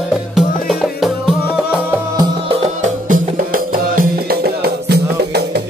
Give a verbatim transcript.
(no speech)